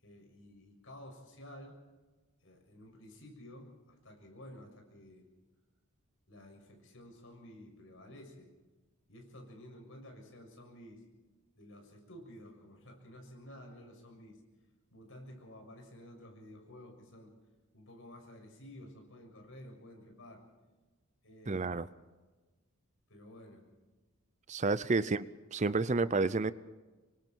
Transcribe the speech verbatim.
eh, y, y caos social eh, en un principio, hasta que, bueno, hasta que la infección zombie prevalece. Y esto teniendo en cuenta que sean zombies de los estúpidos, como los que no hacen nada, no los zombies mutantes como aparecen en otros videojuegos que son un poco más agresivos, o pueden correr o pueden trepar. Eh, Claro. pero bueno, Sabes que siem- siempre se me parecen